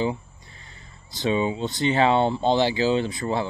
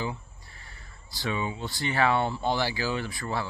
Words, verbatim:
So we'll see how all that goes. I'm sure we'll have a